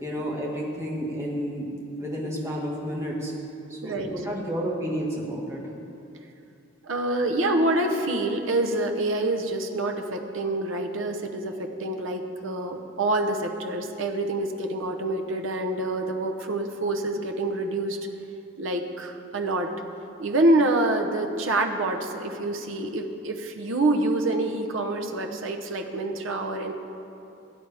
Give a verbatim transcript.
you know, everything in within a span of minutes. So Right. what are your opinions about it? Uh, yeah, what I feel is uh, A I is just not affecting writers, it is affecting like uh, all the sectors. Everything is getting automated and uh, the workforce force is getting reduced like a lot. Even uh, the chatbots, if you see, if, if you use any e commerce websites like Mintra or